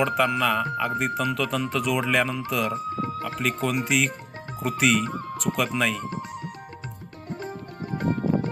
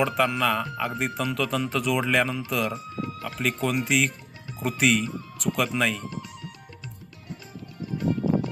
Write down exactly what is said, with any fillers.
जोडताना अगदी तंतोतंत जोडल्यानंतर आपली कोणतीही कृती चुकत नाही.